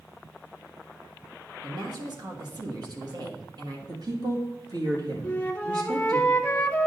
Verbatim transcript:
The Nazareth called the seniors to his aid, and I... The people feared him, respected him.